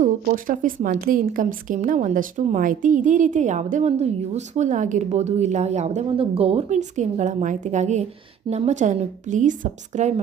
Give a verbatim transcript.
Post office monthly income ಸ್ಕೀಮ್ನ ಒಂದಷ್ಟು ಮಾಹಿತಿ. ಇದೇ ರೀತಿ ಯಾವುದೇ ಒಂದು ಯೂಸ್ಫುಲ್ ಆಗಿರ್ಬೋದು ಇಲ್ಲ ಯಾವುದೇ ಒಂದು ಗೌರ್ಮೆಂಟ್ ಸ್ಕೀಮ್ಗಳ ಮಾಹಿತಿಗಾಗಿ ನಮ್ಮ ಚಾನಲ್ ಪ್ಲೀಸ್ ಸಬ್ಸ್ಕ್ರೈಬ್